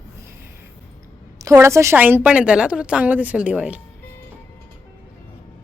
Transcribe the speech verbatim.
थोडासा शाईन पण आहे त्याला, थोडं चांगलं दिसेल दिवाळीला.